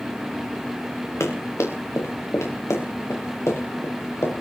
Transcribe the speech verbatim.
(no speech)